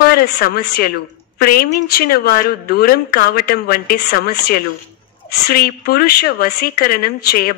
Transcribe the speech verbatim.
వ్యాపార సమస్యలు, ప్రేమించిన వారు దూరం కావటం వంటి సమస్యలు, స్త్రీ పురుష వశీకరణం చేయ